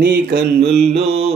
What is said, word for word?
నీ కన్నుల్లో